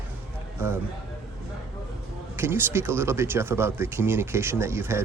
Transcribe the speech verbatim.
Um, can you speak a little bit, Jeff, about the communication that you've had